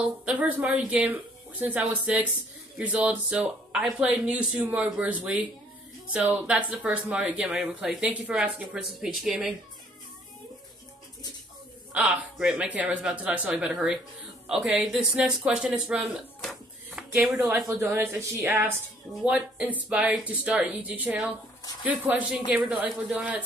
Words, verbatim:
The first Mario game since I was six years old, so I played New Super Mario Bros. Wii. So that's the first Mario game I ever played. Thank you for asking, Princess Peach Gaming. Ah, great, my camera's about to die, so I better hurry. Okay, this next question is from Gamer Delightful Donuts, and she asked, what inspired to start a YouTube channel? Good question, Gamer Delightful Donuts.